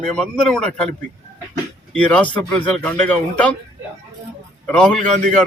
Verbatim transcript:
మేమందరం కూడా కలిపి ఈ రాష్ట్ర ప్రజలకు అండగా ఉంటాం. రాహుల్ గాంధీ గారు